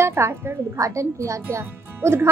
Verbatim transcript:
टाटा उद्घाटन किया गया। उद्घाटन